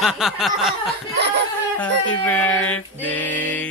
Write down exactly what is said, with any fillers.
Happy birthday